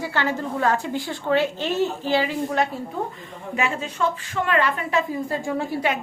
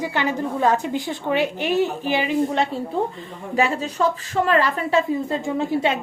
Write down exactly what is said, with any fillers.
যে কানের দুলগুলো আছে বিশেষ করে এই ইয়াররিংগুলো কিন্তু দেখা যায় সব সময় রাফ অ্যান্ড টাফ ইউজের জন্য কিন্তু